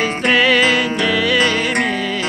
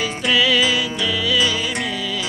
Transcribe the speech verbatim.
Estrella.